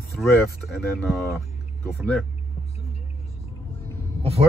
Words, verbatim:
thrift, and then uh, go from there. Before